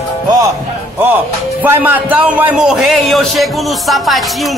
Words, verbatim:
Ó, ó, vai matar ou vai morrer e eu chego no sapatinho.